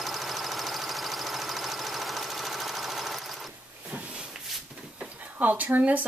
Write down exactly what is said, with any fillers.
I'll turn this